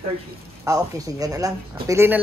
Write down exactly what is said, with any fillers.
thirty. Ah, okay. Sige na lang. Pili na lang.